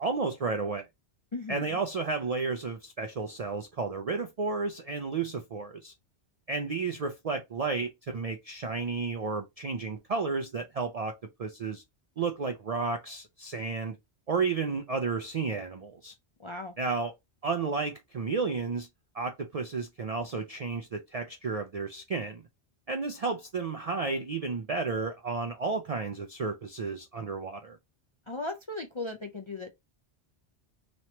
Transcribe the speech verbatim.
almost right away. And they Mhm. also have layers of special cells called iridophores and lucifores. And these reflect light to make shiny or changing colors that help octopuses look like rocks, sand, or even other sea animals. Wow. Now, unlike chameleons, octopuses can also change the texture of their skin. And this helps them hide even better on all kinds of surfaces underwater. Oh, that's really cool that they can do that.